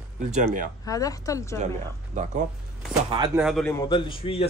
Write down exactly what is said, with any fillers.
الجامعه، هذا حتى الجامعه. داكور صح. عندنا هذول موديل شويه